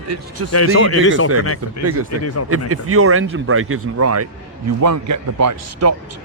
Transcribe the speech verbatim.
It's just yeah, it's the all, biggest it is all thing. Connected. It's the biggest it, thing. It is all connected. If, if your engine brake isn't right, you won't get the bike stopped